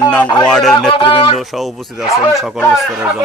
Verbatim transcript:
নং ওয়ার্ডের নেতৃবৃন্দ সহ উপস্থিত আছেন সকল স্তরের